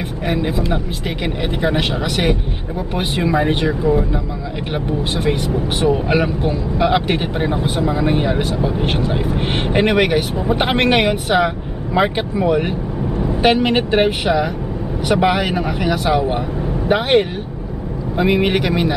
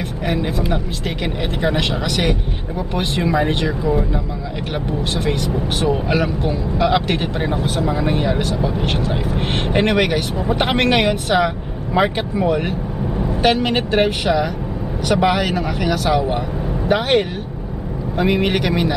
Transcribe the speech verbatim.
And if I'm not mistaken, Etika na siya kasi nagpo-post yung manager ko ng mga eklabu sa Facebook. So alam kong uh, updated pa rin ako sa mga nangyayari sa About Asian Life. Anyway guys, pupunta kami ngayon sa Market Mall. ten minute drive siya sa bahay ng aking asawa dahil mamimili kami na